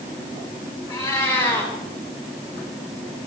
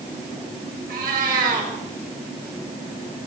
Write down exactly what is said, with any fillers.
(no speech)